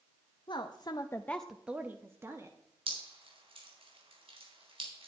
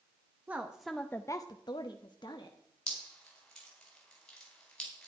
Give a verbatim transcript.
Well, some of the best authority has done it.